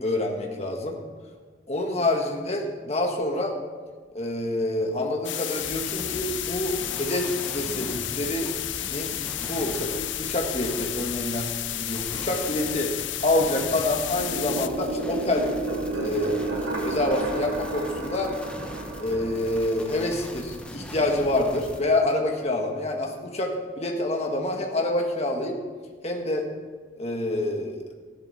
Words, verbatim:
öğrenmek lazım. Onun haricinde daha sonra e, anladığım kadarıyla diyorsun ki bu hedef göstericilerinin bu uçak bileti örneğinden uçak bileti alacak adam aynı zamanda işte otel e, rezervasyon yapma konusunda e, heveslidir, ihtiyacı vardır veya araba kiralama. Yani aslında uçak bileti alan adama hem araba kiralayıp hem de e,